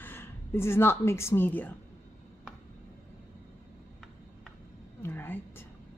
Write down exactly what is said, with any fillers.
This is not mixed media. All right.